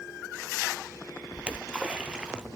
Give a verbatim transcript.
(no speech)